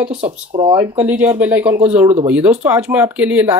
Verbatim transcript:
तो सब्सक्राइब कर लीजिए और बेल आइकन को जरूर दबाइए। दोस्तों आज मैं आपके लिए